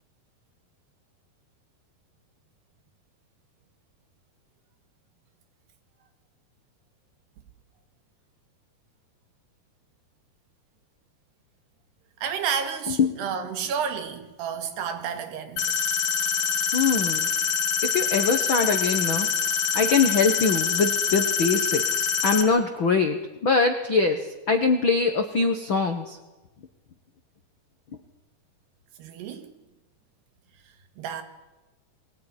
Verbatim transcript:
I mean, I will um, surely uh, start that again. Hmm. If you ever start again now, I can help you with the basics. I'm not great, but yes, I can play a few songs. Really? That